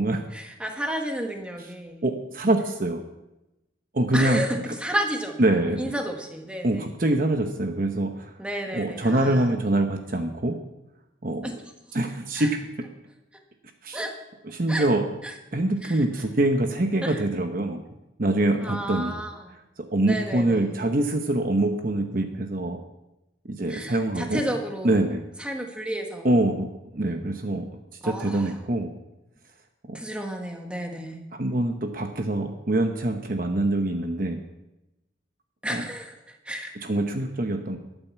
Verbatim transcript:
아 사라지는 능력이. 어 사라졌어요. 어 그냥 사라지죠. 네. 인사도 없이. 어 네네. 갑자기 사라졌어요. 그래서 어 네네네. 전화를 하면 아. 전화를 받지 않고 어 지금 심지어 핸드폰이 두 개인가 세 개가 되더라고요. 나중에 봤더니. 아. 그래서 업무폰을 네네네. 자기 스스로 업무폰을 구입해서 이제 사용하고 자체적으로 네네. 삶을 분리해서. 어 네. 그래서 진짜 아. 대단했고 어 부지런하네요. 네네. 한 번은 또 밖에서 우연치 않게 만난 적이 있는데 어 정말 충격적이었던